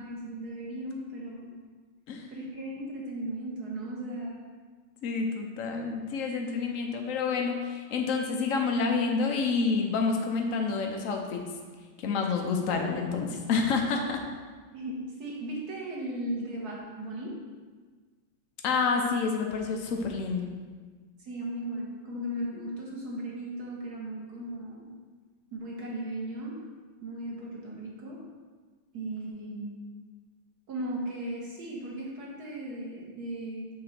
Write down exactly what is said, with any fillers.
Ay, sí, deberían, pero, pero es que entretenimiento, ¿no? O sea, Sí, total. Sí, es entretenimiento, pero bueno, entonces sigámosla viendo y vamos comentando de los outfits que más nos gustaron entonces. sí, ¿viste el de Bad Bunny? Ah, sí, eso me pareció súper lindo. Sí, a mí igual. Como que me gustó su sombrerito, que era muy como, muy caribeño, muy de Puerto Rico. Y como que sí, porque es parte de, de